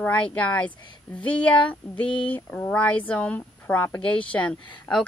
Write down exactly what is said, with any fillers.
Right, guys, via the rhizome propagation. Okay.